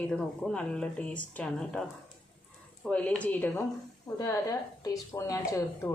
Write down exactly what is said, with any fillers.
ഇത് നോക്കൂ, നല്ല ടേസ്റ്റാണ് കേട്ടോ. വലിയ ജീരകം ഒരു അര ടീസ്പൂൺ ഞാൻ ചേർത്ത്